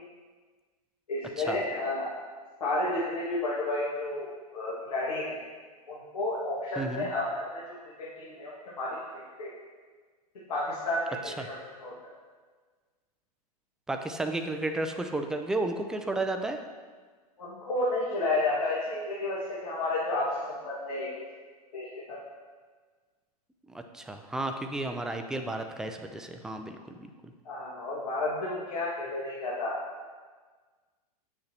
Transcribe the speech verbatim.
अच्छा। इसमें अ, सारे जितने भी बडवाइसर अ, खिलाड़ी हैं, उनको ऑक्शन हुँ, में हुँ। अपने-अपने जो क्रिकेट टीम है, उसके मालिक खरीदते हैं। सिर्फ पाकिस्तान के अच्छा। क्रिकेटर्स को छोड़कर। पाकिस्तान के क्रिकेटर्स को छोड़ कर के उनको क्यों छोड़ा जाता है? उनको नहीं खिलाया जाता है इस रीज़न की वजह से कि हमारे जो आपसी संबंध है एक देश के साथ। अच्छा, हाँ, क्योंकि हमारा आईपीएल भारत का है इस वजह से। हाँ, बिल्कुल, बिल्कुल। हाँ, और भारत में उनके यहाँ खेला नहीं जाता।